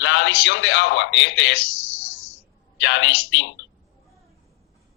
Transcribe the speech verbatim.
La adición de agua, este es ya distinto.